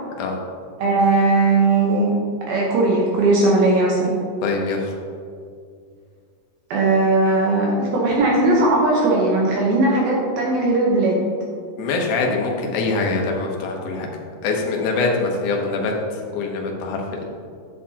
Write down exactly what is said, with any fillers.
آه آه، كوريا كوريا الشمالية مثلا. طيب يلا. آه طب احنا عايزين نصعبها شوية، ما تخلينا حاجات تانية غير البلاد. ماشي عادي، ممكن اي حاجه، هي لعبه مفتوحه كل حاجه. اسم نبات مثلا، يلا نبات، قول نبات بحرف ال.